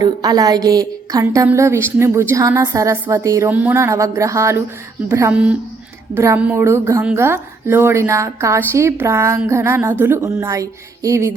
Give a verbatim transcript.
అలాగే కంఠంలో విష్ణు, భుజాన సరస్వతి, రొమ్మున నవగ్రహాలు, బ్రహ్మ బ్రహ్ముడు, గంగ లోడిన కాశీ ప్రాంగణ నదులు ఉన్నాయి. ఈ